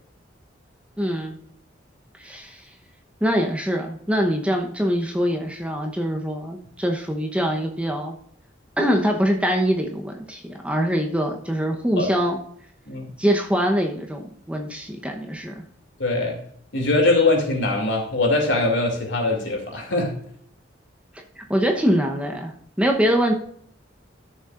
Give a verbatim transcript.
嗯。那也是，那你这样这么一说也是啊，就是说这属于这样一个比较，它不是单一的一个问题，而是一个就是互相嗯，揭穿的一个这种问题，感觉是。对，你觉得这个问题难吗？我在想有没有其他的解法。我觉得挺难的哎，没有别的问，